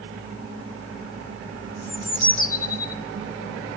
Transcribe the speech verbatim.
(no speech)